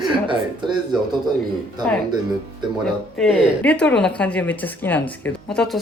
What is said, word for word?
はい、とりあえずじゃあ弟に頼んで塗ってもらって、はい、レトロな感じがめっちゃ好きなんですけど、また年